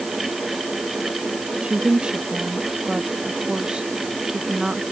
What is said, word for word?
She thinks she can, but of course she cannot.